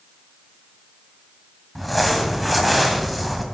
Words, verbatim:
(no speech)